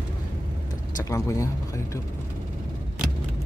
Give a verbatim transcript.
Cek lampunya apakah hidup.